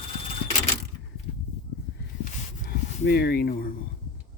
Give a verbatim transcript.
Very normal.